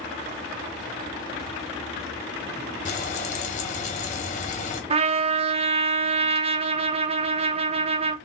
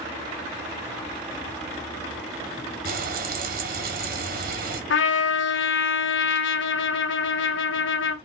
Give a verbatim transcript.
(no speech)